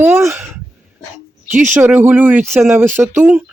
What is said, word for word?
О, ті, що регулюються на висоту,